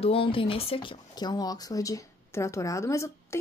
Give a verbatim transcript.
Do ontem nesse aqui, ó, que é um Oxford tratorado, mas eu tenho